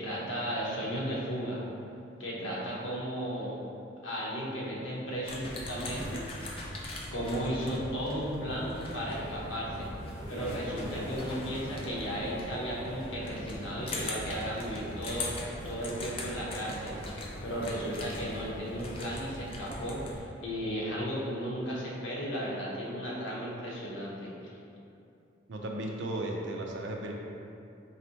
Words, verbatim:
trata Sueños de fuga, que trata como a alguien que meten preso injustamente, cómo hizo todo un plan para escaparse, pero resulta que uno piensa que ya él se había como que resignado y se iba a quedar a vivir todo, todo el tiempo en la cárcel, pero resulta que no, él tenía un plan y se escapó, y es algo que uno nunca se espera y la verdad tiene una trama impresionante. ¿No te has visto este, la saga de Peris?